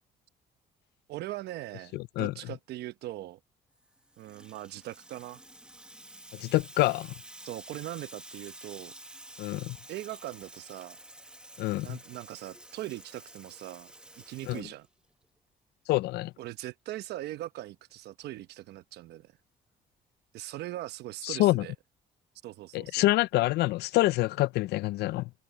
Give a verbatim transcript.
俺はね、うん。どっちかっていうと、うん、まあ自宅かな。自宅か。そう、これなんでかっていうと、うん。映画館だとさ、うん。な、なんかさ、トイレ行きたくてもさ、行きにうん。くいじゃん。そうだね。俺絶対さ、映画館行くとさ、トイレ行きたくなっちゃうんだよね。で、それがすごいストレそうなの。スで。そうそうそえ、うそう。それはなんかあれなのストレスがかかってみたいな感じなの？